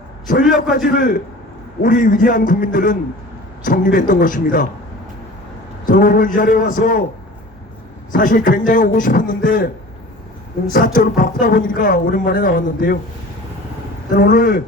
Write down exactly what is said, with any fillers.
전력가지를 우리 위대한 국민들은 정립했던 것입니다. 저는 오늘 이 자리에 와서 사실 굉장히 오고 싶었는데 사적으로 바쁘다 보니까 오랜만에 나왔는데요. 저는 오늘